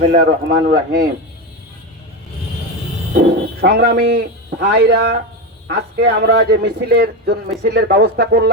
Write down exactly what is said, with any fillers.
বিসমিল্লাহির রহমানির রহিম। সংগ্রামী ভাইরা, আজকে আমরা যে মিছিলের জন্য মিছিলের ব্যবস্থা করলাম